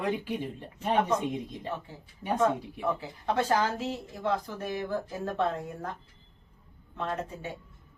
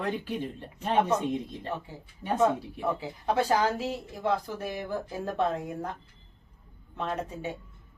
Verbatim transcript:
ഒരിക്കലുമില്ല, ഞാൻ സ്വീകരിക്കില്ല. ഞാൻ സ്വീകരിക്കില്ല. ഓക്കെ, അപ്പൊ ശാന്തി വാസുദേവ് എന്ന് പറയുന്ന മാഡത്തിന്റെ